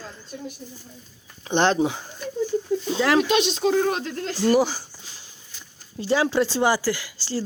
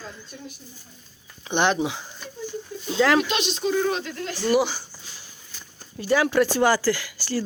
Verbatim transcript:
Чим ще немає? Ладно. Йдемо. Він теж скоро родить, дивись. Ну, йдемо працювати.